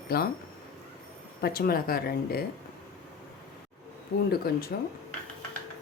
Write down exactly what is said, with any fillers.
சேர்த்துக்கலாம். பச்சை மிளகாய் ரெண்டு, பூண்டு கொஞ்சம்,